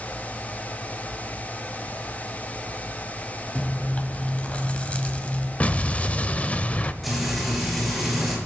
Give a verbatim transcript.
(no speech)